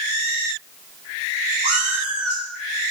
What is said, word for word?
(no speech)